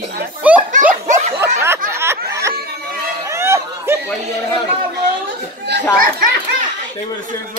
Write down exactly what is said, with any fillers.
Why you gonna hug him? They would have said